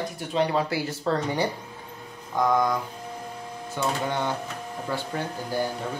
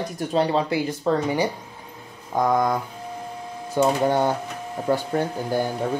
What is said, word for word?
to twenty-one pages per minute. Uh, so I'm gonna press print, and then there we go.